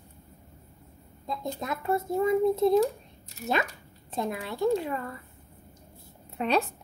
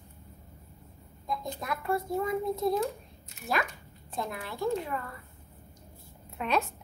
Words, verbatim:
That, is that pose you want me to do? Yep. So now I can draw. First,